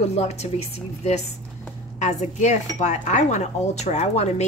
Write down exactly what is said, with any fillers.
would love to receive this as a gift, but I want to alter it. I want to make